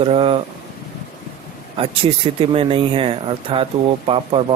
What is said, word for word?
अच्छी स्थिति में नहीं है, अर्थात वो पाप पर